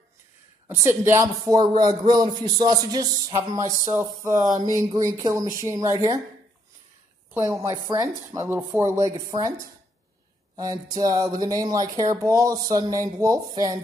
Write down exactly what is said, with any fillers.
I'm sitting down before uh, grilling a few sausages, having myself a uh, Mean Green Killing Machine right here. Playing with my friend, my little four-legged friend. And uh, with a name like Hairball, a son named Wolf, and